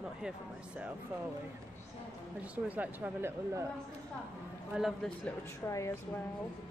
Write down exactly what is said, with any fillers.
Not here for myself, are we? I just always like to have a little look. I love this little tray as well.